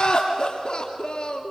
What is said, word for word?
(no speech)